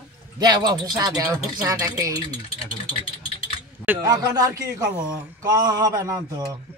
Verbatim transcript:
দেব অফিসা দেব অফিসা নাকি এখন আর কি কব ক হবে না তো